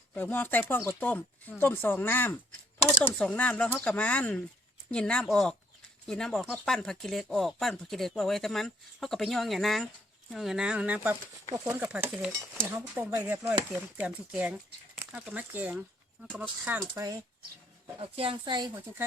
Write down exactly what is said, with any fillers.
เปลือกม่วงใส่พ่วงกับต้มต้มสองน้ำพอต้มสองน้ำแล้วเขากระมันยินน้ำออกยินน้ำออกเขาปั้นผักกิเลกออกปั้นผักกิเลกเอาไว้แต่มันเขาก็ไปย่องอย่างนางย่องอย่างนางนางปั๊บพวกคนกับผักกิเลกที่เขาต้มไว้เรียบร้อยเตรียมเตรียมที่แกงเขาก็มาแกงเขาก็มาข้างไปเอาแกงใส่หัวจิงไข่